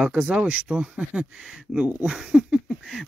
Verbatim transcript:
Оказалось, что ну,